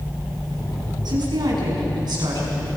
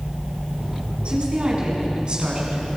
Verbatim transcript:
Since the idea started